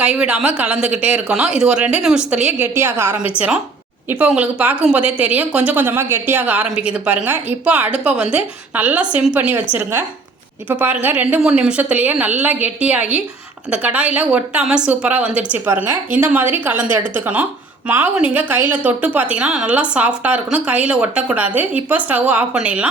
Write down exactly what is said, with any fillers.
கைவிடாமல் கலந்துக்கிட்டே இருக்கணும். இது ஒரு ரெண்டு நிமிஷத்துலேயே கெட்டியாக ஆரம்பிச்சிடும். இப்போ உங்களுக்கு பார்க்கும்போதே தெரியும் கொஞ்சம் கொஞ்சமாக கெட்டியாக ஆரம்பிக்குது பாருங்கள். இப்போ அடுப்பை வந்து நல்லா சிம் பண்ணி வச்சுருங்க. இப்போ பாருங்கள் ரெண்டு மூணு நிமிஷத்துலேயே நல்லா கெட்டியாகி அந்த கடாயில் ஒட்டாமல் சூப்பராக வந்துடுச்சு பாருங்கள். இந்த மாதிரி கலந்து எடுத்துக்கணும். மாவு நீங்கள் கையில் தொட்டு பார்த்தீங்கன்னா நல்லா சாஃப்டாக இருக்கணும், கையில் ஒட்டக்கூடாது. இப்போ ஸ்டவ் ஆஃப் பண்ணிடலாம்.